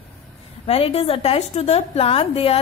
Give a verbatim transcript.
When it is attached to the plant, they are